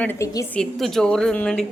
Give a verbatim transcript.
അടുത്തേക്ക് സെത്തു ചോറ് തിന്നുണ്ട്.